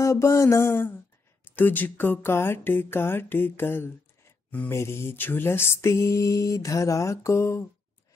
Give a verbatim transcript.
बना तुझको काट काट कर मेरी झुलसती धरा को